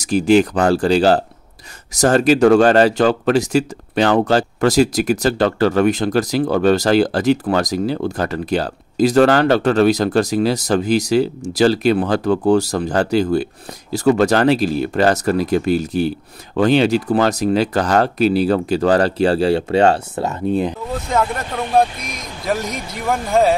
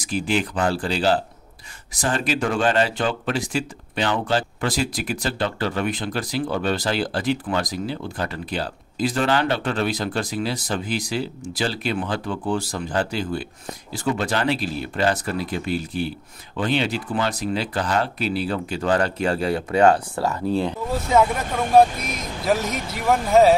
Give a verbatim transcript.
इसकी देखभाल करेगा। शहर के दरोगा राय चौक पर स्थित प्याऊ का प्रसिद्ध चिकित्सक डॉक्टर रविशंकर सिंह और व्यवसायी अजीत कुमार सिंह ने उद्घाटन किया। इस दौरान डॉक्टर रविशंकर सिंह ने सभी से जल के महत्व को समझाते हुए इसको बचाने के लिए प्रयास करने की अपील की। वहीं अजीत कुमार सिंह ने कहा कि निगम के द्वारा किया गया यह प्रयास सराहनीय है। लोगों से आग्रह करूंगा कि जल ही जीवन है।